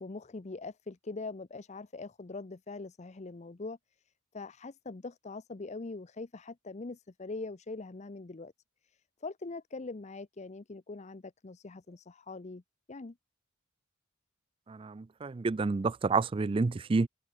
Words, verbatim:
ومُخّي بيقفّل كده وما ابقاش عارفة آخُد رَد فعل صحيح للموضوع، فحاسة بضغط عصبي أوي وخايفة حتى من السفرية وشايلة هَمّها من دلوقتي، فقُلت إن أنا أتكلّم معاك يعني يمكن يكون عندك نصيحة تنصحها لي، يعني. أنا متفهم جدًا الضغط العصبي اللي أنتِ فيه،